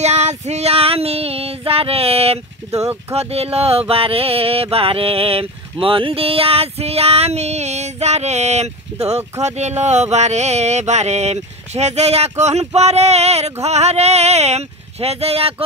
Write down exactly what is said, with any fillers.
আছি আমি যারে দুঃখ দিল বারে বারে মন দিয়াছি আমি যারে দুঃখ দিল বারে বারে সে যে এখন পরের ঘরে সে যে এখন